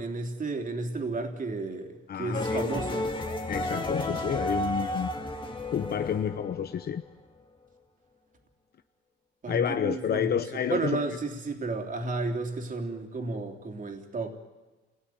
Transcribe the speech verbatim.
en este, en este lugar que, que ah, es sí. famoso. Exacto, sí, sí, hay un, un parque muy famoso, sí, sí. Hay varios, pero hay dos. Hay bueno, dos no, sí, sí, sí, pero ajá, hay dos que son como, como el top.